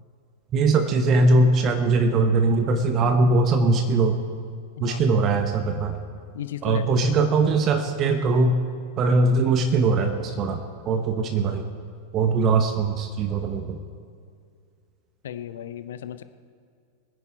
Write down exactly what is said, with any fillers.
ये सब चीजें हैं जो शायद मुझे रिकवर करेंगी, पर फिलहाल वो बहुत सा मुश्किल हो मुश्किल हाँ, हो रहा है ऐसा करना। ये चीज़ तो है। अ, कोशिश करता हूँ कि सेल्फ केयर करूँ, पर मुझे मुश्किल हो रहा है बस थोड़ा, और तो कुछ नहीं भाई। बहुत उदास हूँ इस चीज़ों को लेकर। सही है भाई, मैं समझ सकता